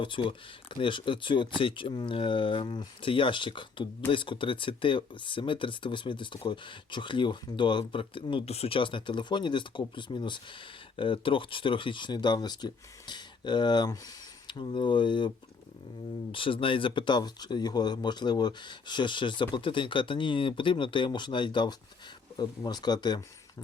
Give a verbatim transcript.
Цю книж, цю, цей, е, цей ящик, тут близько тридцять сім тридцять вісім десь такої чохлів до, ну, до сучасних телефонів, десь такого плюс-мінус е, три-чотирирічної давності. Е, ну, ще навіть запитав його, можливо, ще щось заплатити. Він каже, та ні, не потрібно, то я йому ще навіть дав, можна сказати,